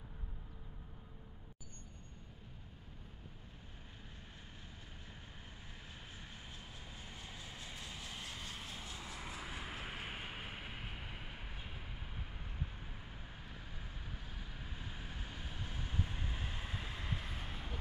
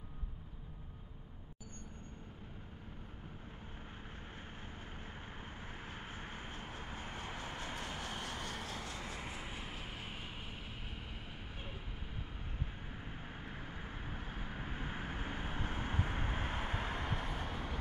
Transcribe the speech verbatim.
(no speech)